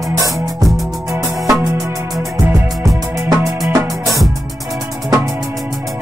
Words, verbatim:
(no speech)